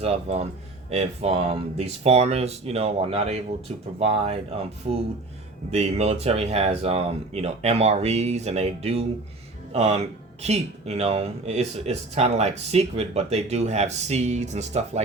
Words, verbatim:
of um, if um, these farmers, you know, are not able to provide um, food, the military has, um, you know, M R Es, and they do um, keep, you know, it's it's kind of like secret, but they do have seeds and stuff like